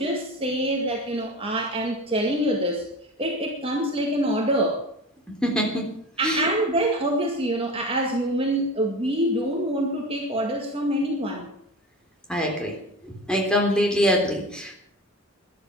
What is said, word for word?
just say that, you know, I am telling you this. It, it comes like an order. And then obviously, you know, a- as human, uh, we don't want to take orders from anyone. I agree. I completely agree.